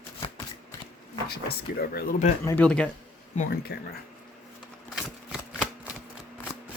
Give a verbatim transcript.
Actually, let's scoot over a little bit. Might be able to get more in camera.